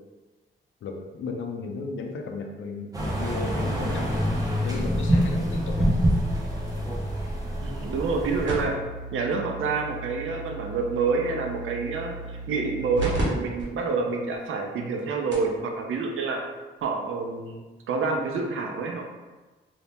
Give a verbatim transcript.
Luật bên ông thì nó vẫn phải cập nhật rồi. Nó sẽ cập nhật liên tục. Đúng rồi, ví dụ như là nhà nước họ ra một cái văn bản luật mới hay là một cái nghị định mới thì mình bắt đầu là mình đã phải tìm hiểu theo rồi, hoặc là ví dụ như là họ có ra một cái dự thảo ấy, họ